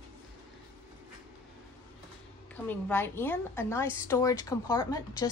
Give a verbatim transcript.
Coming right in, a nice storage compartment just